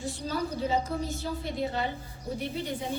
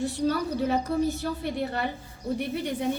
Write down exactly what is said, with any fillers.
Je suis membre de la Commission fédérale au début des années